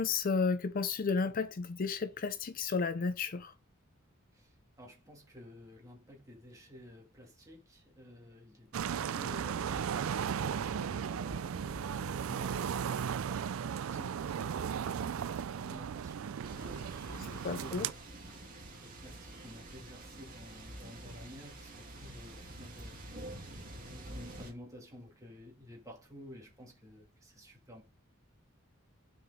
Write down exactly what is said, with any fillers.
Heu, que penses-tu de l'impact des déchets plastiques sur la nature? Alors je pense que l'impact des déchets, heu, plastiques, heu, il est C'est pas faux. de de plastique qu'on a déversé dans dans dans la mer qui se retrouve, heu, au final, heu, dans notre alimentation donc heu, il est partout et je pense que que c'est super